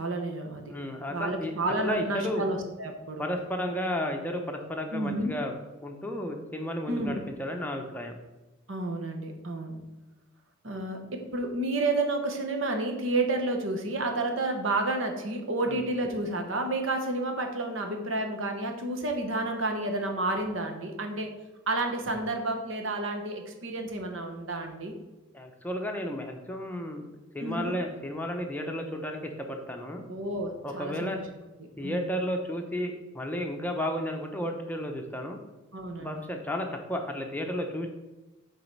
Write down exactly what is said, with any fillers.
చాలా నిజం అది. హ్మ్. అట్లా వాళ్ళకి ఇ చాలా అట్లా ఇద్దరు నష్టాలొస్తాయి అప్పుడు. పరస్పరంగా ఇద్దరు పరస్పరంగా హుహు. మంచిగా ఉంటూ సినిమాని ముందుకు హ్మ్. నడిపించాలని నా అభిప్రాయం. అవునండి. అవును. ఆహ్, ఇప్పుడు మీరేదైనా ఒక సినిమాని థియేటర్‌లో చూసి, ఆ తర్వాత బాగా నచ్చి హ్మ్. ఓటీటీలో చూసాక మీకా సినిమా పట్ల ఉన్న అభిప్రాయం కానీ, ఆ చూసే విధానం కానీ ఏదైనా మారిందా అండి? అంటే అలాంటి సందర్భం లేదా అలాంటి ఎక్స్‌పీరియన్స్ ఏమన్నా ఉందా అండి? యాక్చువల్‌గా నేను మాక్సిమం హుహు. సినిమాలనే సినిమాలని థియేటర్‌లో చూడడానికే ఇష్టపడతాను. ఓహ్! చాలా ఒకవేళ సంతోషమండి. హ్మ్. థియేటర్‌లో చూసి మళ్ళీ ఇంకా బాగుందనుకుంటే ఓటీటీలో చూస్తాను. అవునండి. బహుశా చాలా తక్కువ అట్లా థియేటర్‌లో చూసి